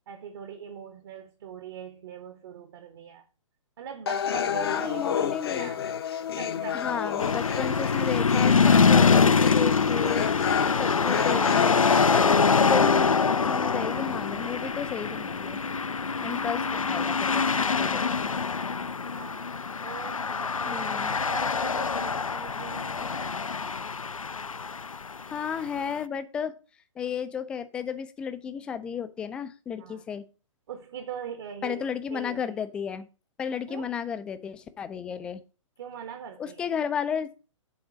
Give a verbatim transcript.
ऐसी थोड़ी emotional story है इसलिए वो शुरू कर दिया। मतलब बचपन से ही बोलने में ना वो लगता है हाँ, कि बचपन से उसने देखा है, सब जगह उसने देखी है, सब कुछ देखा है, तो देख के उसको समझ आई कि हाँ मूवी तो सही बनाई है, इंटरेस्ट आएगा फिर बच्चों को देखने में। हम्म, हाँ है बट ये जो कहते हैं जब इसकी लड़की की शादी होती है ना लड़की हाँ से, उसकी तो पहले तो लड़की मना कर हिस्ट्री देती है, पहले लड़की क्यों मना कर देती है शादी के लिए। क्यों मना करती उसके है? घर वाले